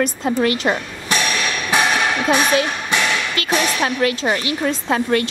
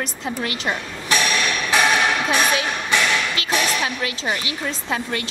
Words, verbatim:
temperature. You can see decrease temperature, increase temperature.